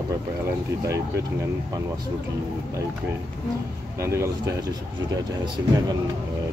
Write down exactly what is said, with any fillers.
P P L N di Taipei dengan Panwaslu di Taipei. Nanti kalau sudah ada, sudah ada hasilnya akan